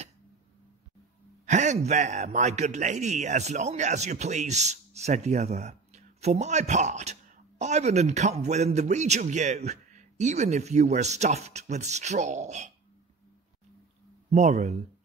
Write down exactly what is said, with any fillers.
"Hang there, my good lady, as long as you please," said the other. "For my part, I wouldn't come within the reach of you, even if you were stuffed with straw." Moral: